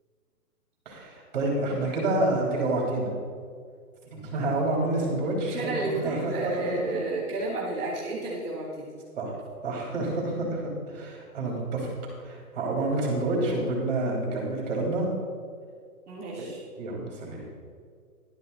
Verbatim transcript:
طيب احنا كده انت جوعتينا. هقوم اعمل لي مش سندوتش. انا اللي كنت عايزه آه، آه، كلام عن الاكل، انت اللي جوعتني. صح صح. انا متفق. هقوم اعمل سندوتش وبينا نكمل كلامنا. ماشي. يلا سلام.